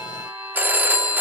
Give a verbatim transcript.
(no speech)